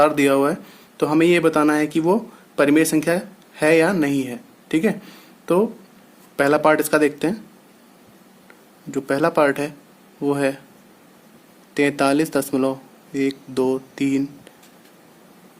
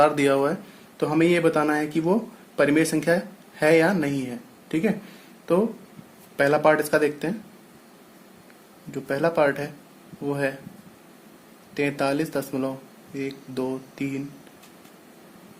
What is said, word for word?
दिया हुआ है, तो हमें ये बताना है कि वो परिमेय संख्या है या नहीं है। ठीक है, तो पहला पार्ट इसका देखते हैं। जो पहला पार्ट है वो है तैतालीस दशमलव एक दो तीन